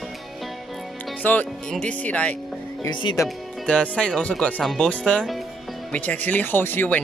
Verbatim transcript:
So in this seat, right, you see the the side also got some bolster, which actually holds you when